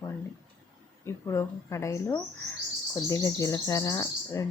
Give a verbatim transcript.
ఇప్పుడు ఒక కడాయిలో కొద్దిగా జీలకర్ర,